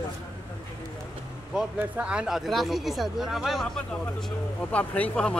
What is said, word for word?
God bless her and Adil. Rakhi ke sath. I'm praying for her.